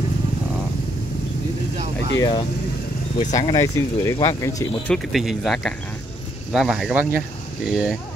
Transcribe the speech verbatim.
Đấy thì uh, buổi sáng ở đây xin gửi đến các bác các anh chị một chút cái tình hình giá cả giá vải các bác nhé. Thì